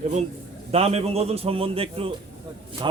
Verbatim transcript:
এবং দাম এবং ওজন সম্বন্ধে একটু